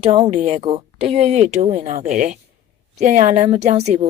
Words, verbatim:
တောအုပ်လေးတွေကိုတရွေ့ရွေ့တိုးဝင်လာခဲ့တယ်။ပြန်ရလမ်းမပြောင်းစီဖို့